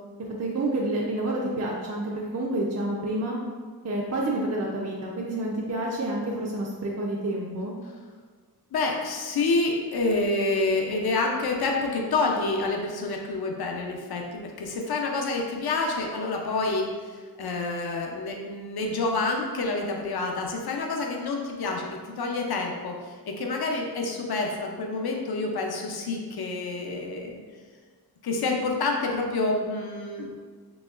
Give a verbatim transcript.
E potrei comunque il il lavoro ti piaccia, anche perché comunque dicevamo prima che è quasi metà della tua vita, quindi se non ti piace è anche forse uno spreco di tempo. Beh, sì, ehm, ed è anche tempo che togli alle persone a cui vuoi bene in effetti, perché se fai una cosa che ti piace, allora poi, ehm, ne ne giova anche la vita privata. Se fai una cosa che non ti piace, che ti toglie tempo e che magari è superflua in quel momento, io penso sì che che sia importante proprio, mhmm